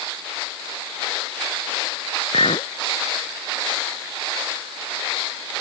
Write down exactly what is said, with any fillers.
(no speech)